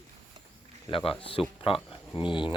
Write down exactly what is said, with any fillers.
แล้วก็สุกเพราะมี